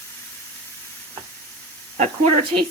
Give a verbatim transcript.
a quarter teaspoon